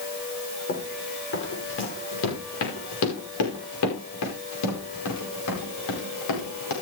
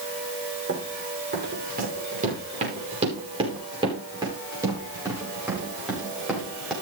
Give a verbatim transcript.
(no speech)